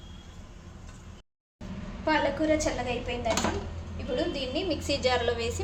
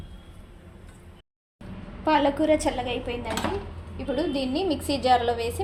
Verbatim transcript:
పాలకూర చల్లగా అయిపోయిందండి. ఇప్పుడు దీన్ని మిక్సీ జార్లో వేసి